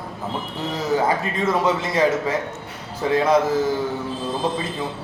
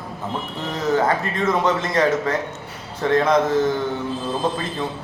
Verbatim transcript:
நமக்கு ஆப்டிடியூடு ரொம்ப வில்லிங்காக எடுப்பேன். சரி, ஏன்னா அது ரொம்ப பிடிக்கும்.